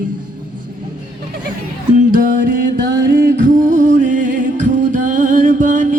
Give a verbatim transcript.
দারে দারে ঘুরে খোদার বাণী